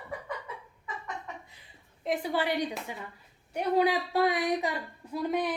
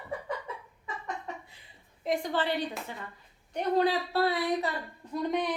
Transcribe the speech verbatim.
ਇਸ ਬਾਰੇ ਨਹੀਂ ਦੱਸਣਾ। ਤੇ ਹੁਣ ਆਪਾਂ ਐ ਕਰ ਹੁਣ ਮੈਂ